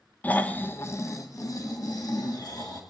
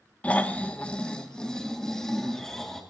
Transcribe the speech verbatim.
(no speech)